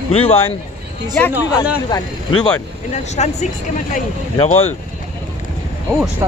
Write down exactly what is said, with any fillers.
Glühwein. Die sind ja, Glühwein, Glühwein. Glühwein. In der Stand sechs gehen wir gleich hin. Jawohl. Oh, Stand